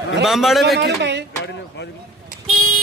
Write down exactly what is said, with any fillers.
इमामबाड़े में